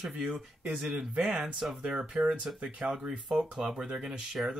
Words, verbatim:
interview is in advance of their appearance at the Calgary Folk Club, where they're going to share the